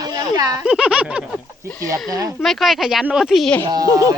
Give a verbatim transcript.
ขี้เกียจนะไม่ค่อยขยันโอที